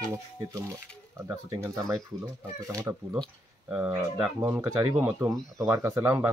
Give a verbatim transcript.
itu ada syuting kan tamai pulo, atau tamu tak pulo. Dak non kecari bo matum atau warga selam bang